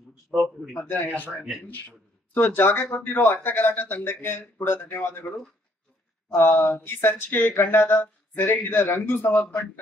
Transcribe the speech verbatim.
So ಜಾಗ ಕೊಟ್ಟಿರೋ ಅಟ್ಟಗಲಾಟ ತಂಡಕ್ಕೆ ಕೂಡ ಧನ್ಯವಾದಗಳು. ಈ ಸಂಚಿಕೆ ಕಂಡಾದ ಸೆರೆ ಹಿಡಿದ ರಂಗು ಸಮರ್ಪಣ್